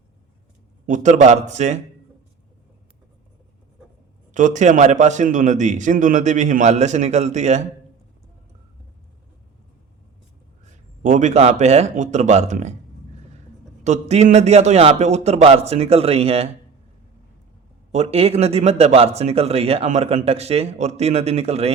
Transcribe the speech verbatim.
उत्तर भारत से। चौथी हमारे पास सिंधु नदी। सिंधु नदी भी हिमालय से निकलती है, वो भी कहाँ पे है? उत्तर भारत में। तो तीन नदियां तो यहाँ पे उत्तर भारत से निकल रही हैं और एक नदी मध्य भारत से निकल रही है अमरकंटक से, और तीन नदी निकल रही